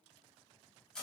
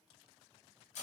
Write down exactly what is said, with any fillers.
(no speech)